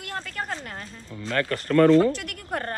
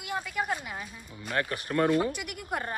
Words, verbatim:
यहाँ पे क्या करने आया है? मैं कस्टमर हूँ। क्यों कर रहा है?